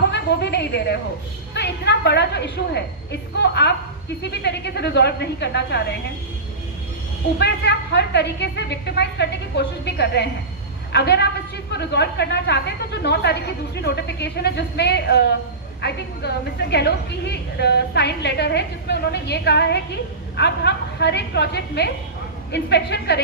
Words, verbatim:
हमें वो भी नहीं दे रहे हो। तो इतना बड़ा जो इशू है इसको आप किसी भी तरीके से रिजॉल्व नहीं करना चाह रहे हैं। ऊपर से आप हर तरीके से विक्टिमाइज करने की कोशिश भी कर रहे हैं। अगर आप इस चीज को रिजॉल्व करना चाहते हैं तो जो नौ तारीख की दूसरी नोटिफिकेशन है जिसमें आई थिंक मिस्टर गहलोत की ही साइंड लेटर है जिसमें उन्होंने ये कहा है कि अब हम हर एक प्रोजेक्ट में इंस्पेक्शन करेंगे।